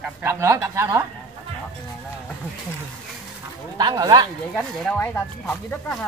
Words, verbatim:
Cặp, cặp nữa, cặp sao nữa? Tán rồi đó. Vậy gánh vậy đâu ấy ta thọc với đất đó.